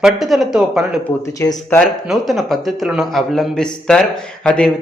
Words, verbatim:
పట్టుదలతో పనులు పూర్తి చేస్తారు, నూతన పద్ధతులను అవలంబిస్తారు. అదే